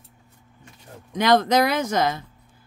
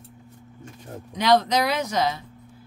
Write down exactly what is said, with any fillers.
Now, there is a,